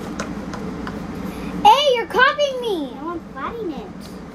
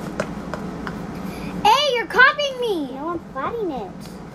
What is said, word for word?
Hey, you're copying me. No, I'm cutting it.